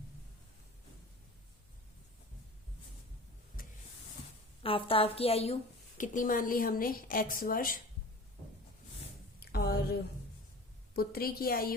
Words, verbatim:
आफ्ताब की आयु कितनी मान ली हमने? एक्स वर्ष। और पुत्री की आयु